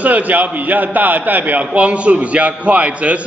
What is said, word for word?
色角比较大，代表光速比较快，折射